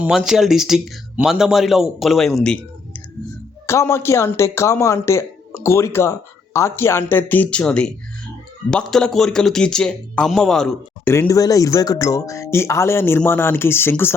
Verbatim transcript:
Mancherial district మందమరిలో కొలువై ఉంది. కామాఖ్య అంటే కామ అంటే కోరిక, ఆఖ్య అంటే తీర్చినది, భక్తుల కోరికలు తీర్చే అమ్మవారు. రెండు వేల ఇరవై ఒకటిలో ఈ ఆలయ నిర్మాణానికి శంకుస్థాపన